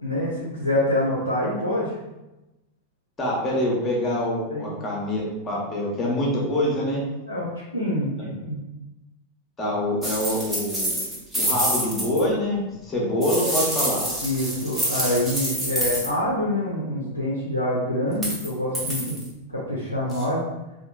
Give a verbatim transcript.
né? Se quiser até anotar aí, pode? Tá, pera aí, eu vou pegar o, a caneta, o papel aqui. É muita coisa, né? É um tiquinho, um tiquinho. Tá, o, é o, o rabo de boi, né? Cebola, pode falar. Isso. Aí, é, alho, né? Uns dentes de alho grande, que eu gosto de caprichar no alho.